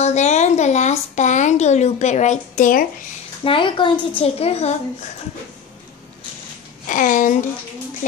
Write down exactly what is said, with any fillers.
So then the last band, you'll loop it right there. Now you're going to take your hook and